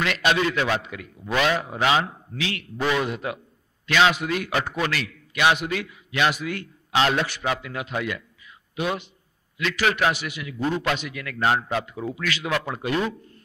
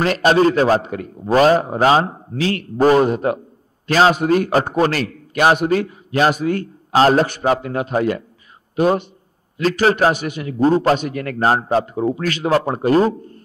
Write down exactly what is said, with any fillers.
આપણે આવી રીતે વાત કરી વરાની બોધત ત્યાં સુધી અટકો નહીં ક્યાં સુધી જ્યાં સુધી આ લક્ષ્ય પ્રાપ્તિ ન થઈ જાય તો લિટરલ ટ્રાન્સલેશન ગુરુ પાસે જઈને જ્ઞાન પ્રાપ્ત કરવું ઉપનિષદોમાં પણ કહ્યું